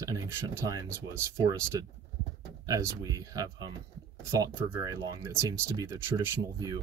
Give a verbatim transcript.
in ancient times was forested, as we have um, thought for very long. That seems to be the traditional view